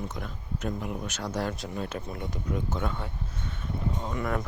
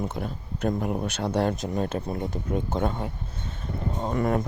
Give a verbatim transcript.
করা প্রেম ভালোবাসা আদায়ের জন্য এটা মূলত প্রয়োগ করা হয়। অন্যান্য